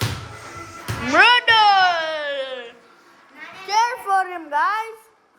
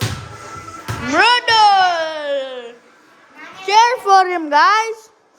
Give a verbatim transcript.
Murder! Cheer for him, guys.